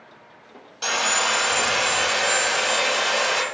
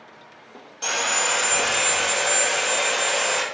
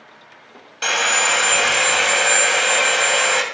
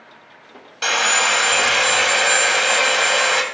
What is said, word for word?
(no speech)